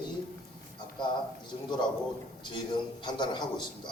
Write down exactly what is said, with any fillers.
아까 이 정도라고 저희는 판단을 하고 있습니다.